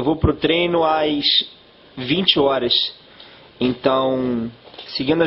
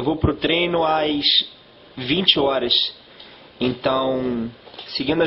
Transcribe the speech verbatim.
Eu vou pro treino às vinte horas. Então, seguindo as